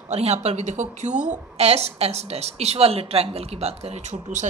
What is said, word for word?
और यहाँ पर भी देखो क्यू एस एस डैश, इस वाले ट्रायंगल की बात करें, छोटू सा